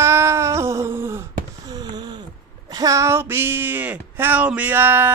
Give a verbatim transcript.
Help me! Help me out!